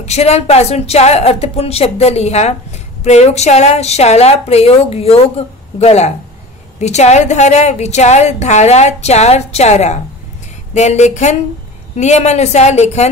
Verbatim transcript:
अक्षरांपासून चार अर्थपूर्ण शब्द लिहा. प्रयोगशाळा, शाळा, प्रयोग, योग, गळा. विचारधारा, विचारधारा, चार, चारा. लेखन नियमानुसार लेखन